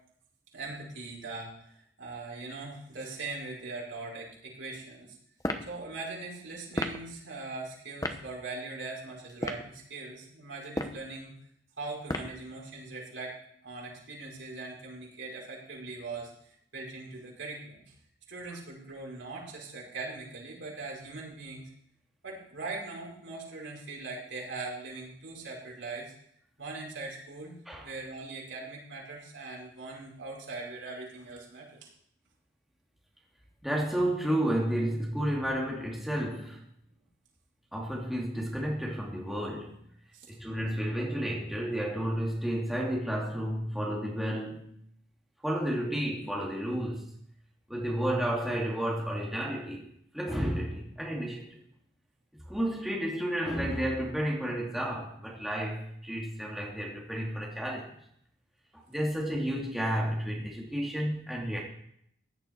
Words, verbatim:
empathy, the uh, you know the same way they are taught e- equations. So imagine if listening uh, skills were valued as much as writing skills. Imagine if learning how to manage emotions, reflect on experiences, and communicate effectively was built into the curriculum. Students would grow not just academically but as human beings. But right now, most students feel like they have living two separate lives, one inside school where only academic matters, and one outside where everything else matters. That's so true, and the school environment itself often feels disconnected from the world. Students will eventually enter, they are told to stay inside the classroom, follow the bell, follow the routine, follow the rules. But the world outside rewards originality, flexibility, and initiative. Schools treat students like they are preparing for an exam, but life treats them like they are preparing for a challenge. There's such a huge gap between education and reality.